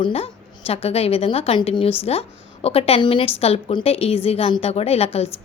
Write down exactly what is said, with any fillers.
చక్కగా ఈ విధంగా కంటిన్యూస్గా ఒక టెన్ మినిట్స్ కలుపుకుంటే ఈజీగా అంతా కూడా ఇలా కలిసి